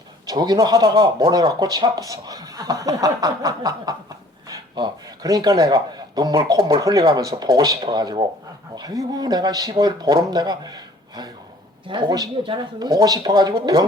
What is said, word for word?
저기는 하다가 모내갖고 치 아팠어. 어, 그러니까 내가 눈물 콧물 흘려가면서 보고 싶어가지고 어, 아이고 내가 십오 일 보름 내가 아이고 보고, 싶, 보고 싶어가지고 병